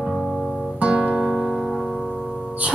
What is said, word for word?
(no speech)